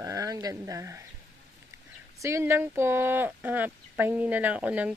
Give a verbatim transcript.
Ah, ang ganda. So, yun lang po. Uh, pahingi na lang ako ng